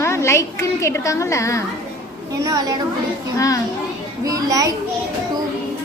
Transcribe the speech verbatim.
லைக்னு கேட்டிருக்காங்கல்ல, என்ன விளையாட பிடிக்கும்? We like to